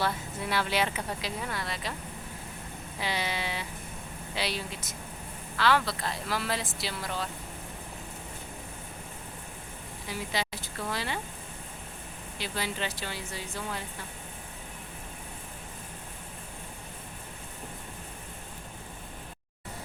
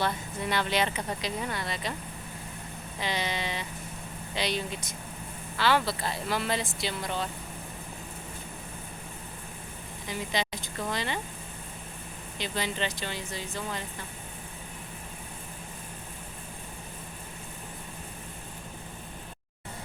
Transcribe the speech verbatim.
ዝናብ ላይ ያርከፈከፍ ይሆን አላውቅም። እዩ እንግዲህ አሁን በቃ መመለስ ጀምረዋል። የሚታያችሁ ከሆነ የባንዲራቸውን ይዘው ይዘው ማለት ነው።